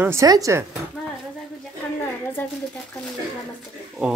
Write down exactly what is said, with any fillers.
Sen-chi? Men Razagulga qanday, Razagulda taqqanimda hammasi.